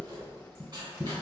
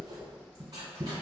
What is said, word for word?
(no speech)